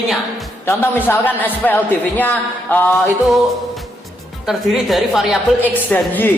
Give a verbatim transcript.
Contoh misalkan S P L D V-nya uh, itu terdiri dari variabel X dan Y.